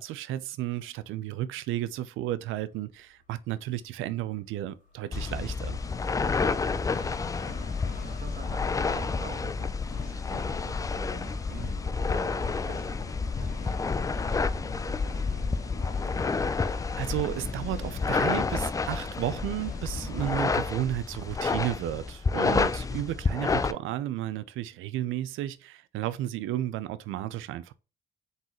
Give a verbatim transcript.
zu schätzen, statt irgendwie Rückschläge zu verurteilen, macht natürlich die Veränderung dir deutlich leichter. Also, es dauert oft drei bis acht Wochen, bis 'ne neue Gewohnheit zur Routine wird. Und übe kleine Rituale mal natürlich regelmäßig, dann laufen sie irgendwann automatisch einfach.